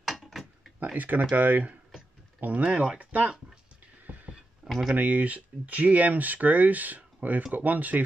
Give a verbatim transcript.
That is going to go on there like that. And we're going to use G M screws. We've got one, two,